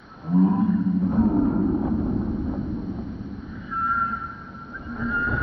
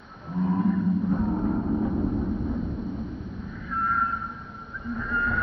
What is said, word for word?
(no speech)